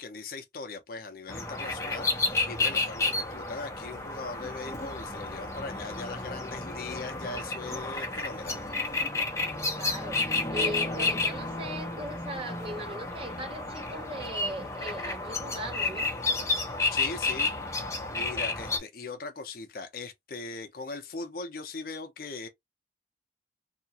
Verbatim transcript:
quien dice historia, pues, a nivel internacional. Y bueno, cuando reclutan aquí un jugador de béisbol y se lo llevan para allá, ya las grandes ligas, ya eso es fenomenal. Eh, yo no sé, o sea, me imagino que hay varios chicos de Arroyo Jugando, ¿no? Sí, sí. Mira, este, y otra cosita, este, con el fútbol yo sí veo que